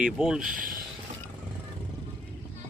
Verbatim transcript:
tables.